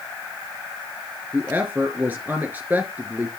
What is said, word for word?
The effort was unexpectedly